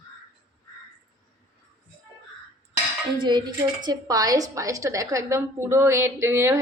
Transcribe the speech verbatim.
এই যে এদিকে হচ্ছে পায়েস, পায়েসটা দেখো একদম পুরো